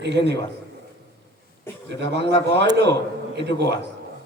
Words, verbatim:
এখানেই বাস, যেটা বাংলা কইলো এটুকু বাস।